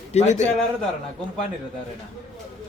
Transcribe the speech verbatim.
টিভিতে এলারে ধরে না, কোম্পানির ধরে না।